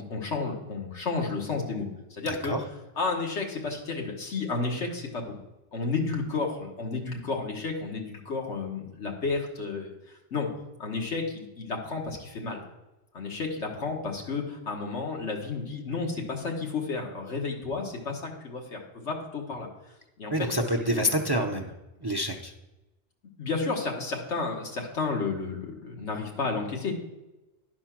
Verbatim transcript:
on change, on change le sens des mots. C'est-à-dire que D'accord. ah, un échec, c'est pas si terrible. Si, un échec, c'est pas beau. On édulcore, on édulcore l'échec, on édulcore euh, la perte. euh. Non, un échec, il, il apprend parce qu'il fait mal. Un échec, il apprend parce que à un moment, la vie nous dit non, c'est pas ça qu'il faut faire. Réveille-toi, c'est pas ça que tu dois faire. Va plutôt par là. Et en Oui, donc ça fait, peut être dévastateur même, l'échec. bien sûr, cer- certains, certains le, le- le- le- n'arrivent pas à l'encaisser.